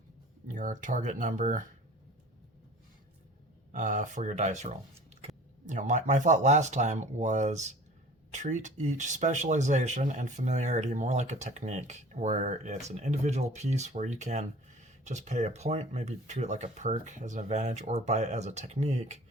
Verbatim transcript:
your target number uh, for your dice roll. You know, my, my thought last time was treat each specialization and familiarity more like a technique, where it's an individual piece where you can just pay a point, maybe treat it like a perk as an advantage, or buy it as a technique